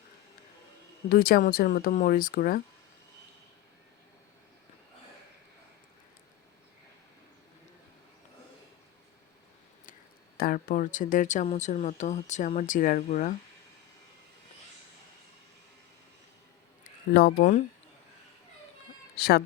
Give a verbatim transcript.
দুই চামচের মতো মরিচ গুঁড়া, তারপর হচ্ছে দেড় চামচের মতো হচ্ছে আমার জিরার গুঁড়া, লবণ স্বাদ